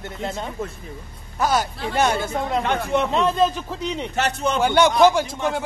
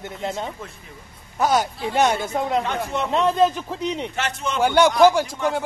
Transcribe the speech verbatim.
A'a ina da sauran. Na je ji kuɗi ne. Wallahi ko ban ci komai